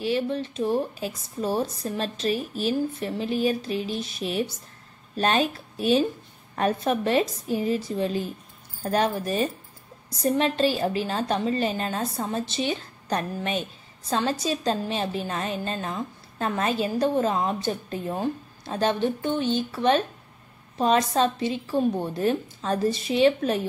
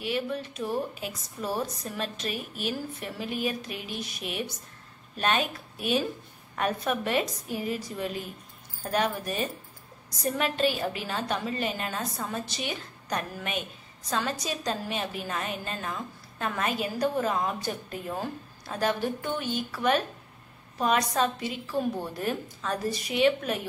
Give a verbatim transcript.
able to explore symmetry in familiar three D shapes like in alphabets individually. அதாவது symmetry அப்படினா தமிழ்ல என்னன்னா சமச்சீர் தன்மை. சமச்சீர் தன்மை அப்படினா என்னன்னா நம்ம எந்த ஒரு ஆப்ஜெக்ட்டையும் அதாவது two equal parts ஆ பிரிக்கும்போது அது ஷேப்லயும்